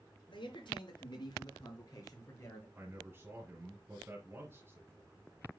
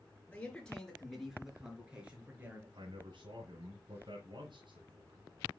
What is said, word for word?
They entertained the committee from the convocation for dinner. I never saw him but that once, said he.